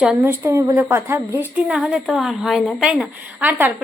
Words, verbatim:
জন্মাষ্টমী বলে কথা, বৃষ্টি না হলে তো আর হয় না, তাই না? আর তারপরে